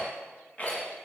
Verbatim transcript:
(no speech)